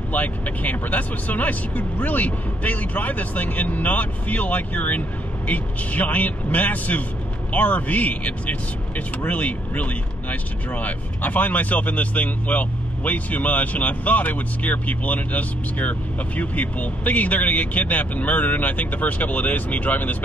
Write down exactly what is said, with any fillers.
like a camper. That's what's so nice. You could really daily drive this thing and not feel like you're in a giant, massive R V. It's, it's, it's really, really nice to drive. I find myself in this thing, well, way too much, and I thought it would scare people, and it does scare a few people, thinking they're gonna get kidnapped and murdered. And I think the first couple of days of me driving this